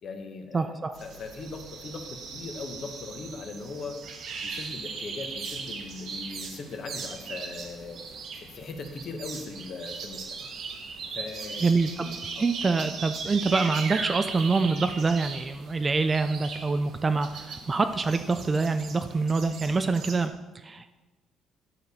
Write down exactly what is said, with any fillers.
يعني صح، ف صح. ففي ضغط في ضغط كبير أوي، ضغط رهيب على إن هو يسِد الاحتياجات ويسِد ال ويسِد العجز ع ف في حِتَت كتير أوي في ال في المجتمع. ف جميل. طَب أنت طَب أنت بقى ما عندكش أصلًا نوع من الضغط ده، يعني العيلة عندك أو المجتمع ما حطّش عليك ضغط ده، يعني ضغط من النوع ده؟ يعني مثلًا كده